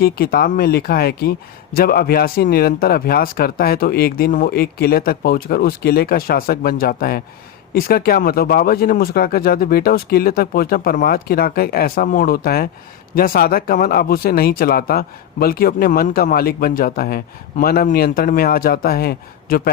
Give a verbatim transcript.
की किताब में लिखा है कि जब अभ्यासी निरंतर अभ्यास करता है तो एक दिन वो एक किले तक पहुंचकर उस किले का शासक बन जाता है। इसका क्या मतलब? बाबा जी ने मुस्कुराकर जवाब दिया, बेटा उस किले तक पहुंचना परमार्थ की राह का एक ऐसा मोड़ होता है जहाँ साधक का मन अब उसे नहीं चलाता बल्कि अपने मन का मालिक बन जाता है। मन अब नियंत्रण में आ जाता है। जो